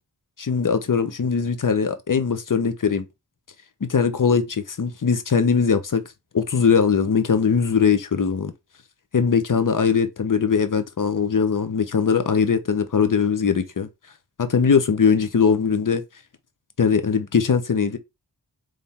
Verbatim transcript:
Şimdi atıyorum, şimdi biz bir tane en basit örnek vereyim. Bir tane kola içeceksin. Biz kendimiz yapsak otuz liraya alacağız. Mekanda yüz liraya içiyoruz onu. Hem mekana ayrıyetten böyle bir event falan olacağı zaman mekanlara ayrıyetten de para ödememiz gerekiyor. Hatta biliyorsun bir önceki doğum gününde, yani hani geçen seneydi.